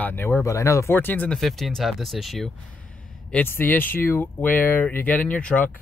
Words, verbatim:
anywhere, but I know the fourteens and the fifteens have this issue. It's the issue where you get in your truck,